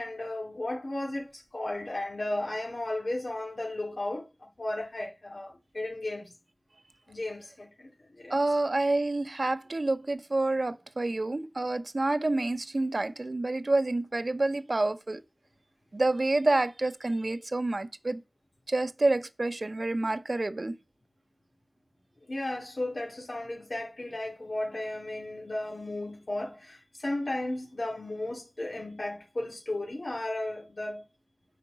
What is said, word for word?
and uh, what was it called? And uh, I am always on the lookout for hi- uh, hidden games. James, hidden James. Uh, I'll have to look it for up for you. Uh, it's not a mainstream title, but it was incredibly powerful. The way the actors conveyed so much with just their expression were remarkable. Yeah, so that's a sound exactly like what I am in the mood for. Sometimes the most impactful story are the